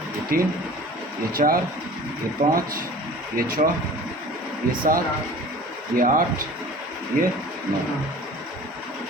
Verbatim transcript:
ये तीन, ये चार, ये पाँच, ये छः, ये सात, ये आठ, ये नौ।